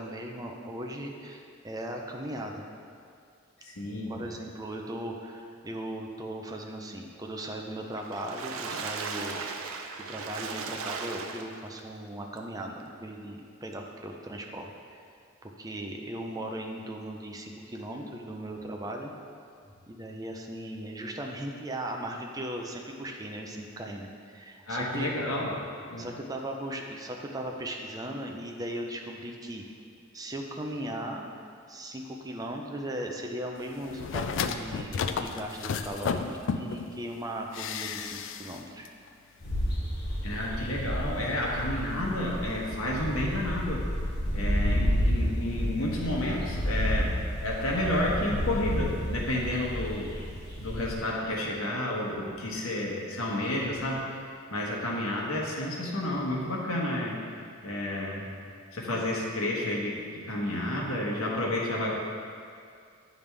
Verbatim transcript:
também hoje é a caminhada. Sim. Por exemplo, eu tô, eu tô fazendo assim, quando eu saio do meu trabalho, eu saio do trabalho e venho pra casa, eu, eu faço uma caminhada, em vez de pegar o transporte. Porque eu moro em torno de cinco quilômetros do meu trabalho, e daí assim, é justamente a marca que eu sempre busquei, né, os cinco quilômetros. Ah, que legal! Só que eu tava buscando, só que eu tava pesquisando e daí eu descobri que se eu caminhar cinco quilômetros é, seria o mesmo resultado de, de gasto calórico que uma corrida de cinco quilômetros. É, que legal. É, a caminhada é, faz um bem danado. É, em, em muitos momentos é, é até melhor que corrida, dependendo do, do resultado que quer chegar ou do que você almeja, sabe? Mas a caminhada é sensacional, muito bacana. É, é, você fazer esse trecho aí de caminhada, já aproveita e já vai